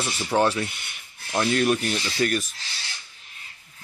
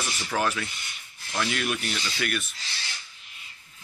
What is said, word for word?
Doesn't surprise me. I knew looking at the figures